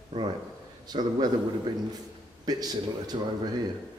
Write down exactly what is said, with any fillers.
Right, so the weather would have been a bit similar to over here.